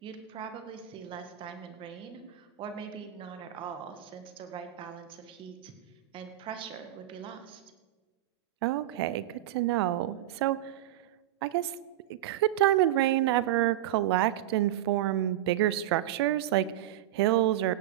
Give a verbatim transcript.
you'd probably see less diamond rain or maybe none at all, since the right balance of heat and pressure would be lost. Okay, good to know. So, I guess could diamond rain ever collect and form bigger structures like hills or